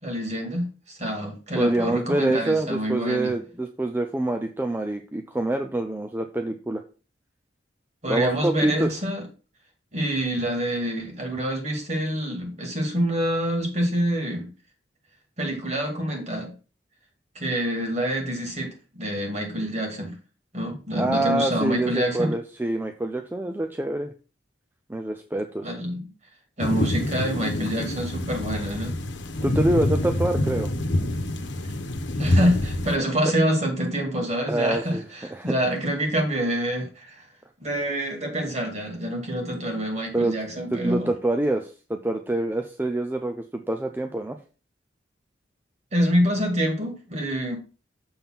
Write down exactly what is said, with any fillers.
La leyenda está, te la puedo Podríamos ver recomendar, esa está muy después de, buena. después de fumar y tomar y, y comer, nos vemos la película. Vamos Podríamos ver poquito. esa y la de, ¿alguna vez viste el, esa es una especie de película documental que es la de This Is It, de Michael Jackson, ¿no? ¿No, no te ha Ah, gustado sí, ya Michael sé cuál Jackson? es. Sí, Michael Jackson es re chévere. Mis respetos. La, la música de Michael Jackson es súper buena, ¿no? Tú te lo ibas a tatuar, creo. Pero eso fue hace bastante tiempo, ¿sabes? Ah, sí. Ya, ya creo que cambié de, de, de pensar, ya, ya no quiero tatuarme de Michael Pero Jackson, te lo pero tatuarías. Tatuarte a estrellas de rock es tu pasatiempo, ¿no? es mi pasatiempo. eh,